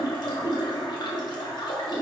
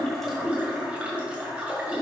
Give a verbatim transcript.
(no speech)